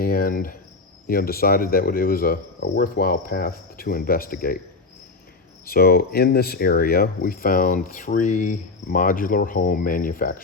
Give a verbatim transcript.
and you know, decided that it was a, a worthwhile path to investigate. So in this area, we found three modular home manufacturers.